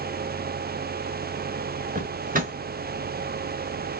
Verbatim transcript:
(no speech)